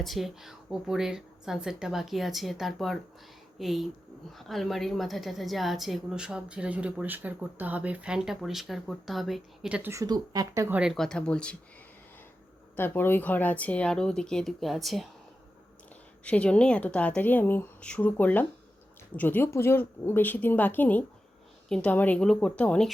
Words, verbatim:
আছে, ওপরের সানসেটটা বাকি আছে। তারপর এই আলমারির মাথা টাথা যা আছে এগুলো সব ঝেড়ে ঝুড়ে পরিষ্কার করতে হবে, ফ্যানটা পরিষ্কার করতে হবে। এটা তো শুধু একটা ঘরের কথা বলছি, তারপর ওই ঘর আছে, আরও ওদিকে এদিকে আছে। সেই জন্যেই এত তাড়াতাড়ি আমি শুরু করলাম। যদিও পুজোর বেশি দিন বাকি নেই, কিন্তু আমার এগুলো করতে অনেক